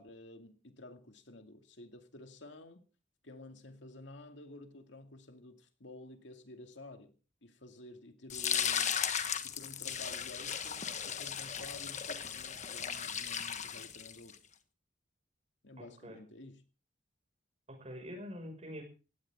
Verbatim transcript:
e tirar um curso de treinador. Saí da federação, fiquei um ano sem fazer nada, agora estou a tirar um curso de treinador de futebol e quero seguir essa área. E fazer, e ter um, e ter um trabalho de treinador. É basicamente okay. É isto. Ok, eu não tinha